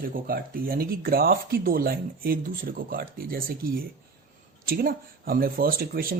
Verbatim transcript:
को काटती है, यानी कि ग्राफ की दो लाइन एक दूसरे को काटती है, जैसे कि ये, ठीक है ना। हमने फर्स्ट इक्वेशन